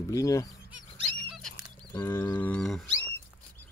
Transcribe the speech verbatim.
Blinie. Yy,